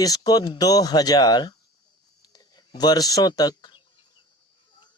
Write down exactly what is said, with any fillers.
इसको दो हजार वर्षों तक